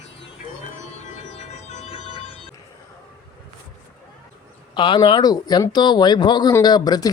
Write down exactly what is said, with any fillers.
ఆనాడు ఎంతో వైభోగంగా బ్రతికి